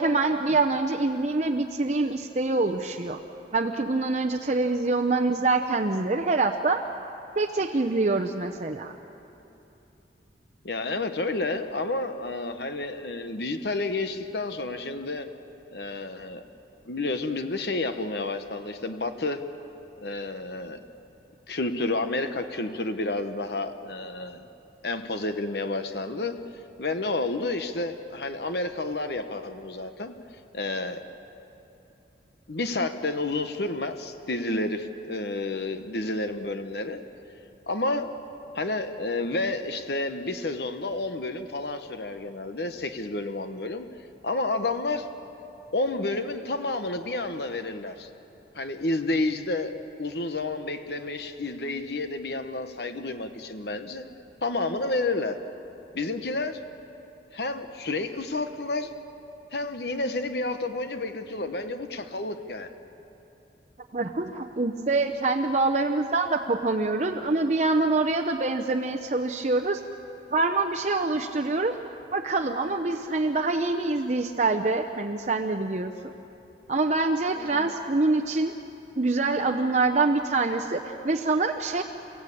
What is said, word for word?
hemen bir an önce izleyeyim ve bitireyim isteği oluşuyor. Halbuki bundan önce televizyondan izlerken dizileri her hafta tek tek izliyoruz mesela. Ya evet öyle ama e, hani e, dijitale geçtikten sonra şimdi e, biliyorsun bizde şey yapılmaya başlandı işte Batı e, kültürü, Amerika kültürü biraz daha e, empoze edilmeye başlandı ve ne oldu işte hani Amerikalılar yapar bunu zaten. E, bir saatten uzun sürmez dizileri e, dizilerin bölümleri ama hani e, ve işte bir sezonda on bölüm falan sürer genelde. sekiz bölüm, on bölüm. Ama adamlar on bölümün tamamını bir anda verirler. Hani izleyici de uzun zaman beklemiş, izleyiciye de bir yandan saygı duymak için bence tamamını verirler. Bizimkiler hem süreyi kısalttılar hem yine seni bir hafta boyunca bekletiyorlar. Bence bu çakallık yani. İşte kendi bağlarımızdan da kopamıyoruz ama bir yandan oraya da benzemeye çalışıyoruz. Karma bir şey oluşturuyoruz. Bakalım ama biz hani daha yeni izleyişlerde, hani sen de biliyorsun. Ama bence Prens bunun için güzel adımlardan bir tanesi ve sanırım şey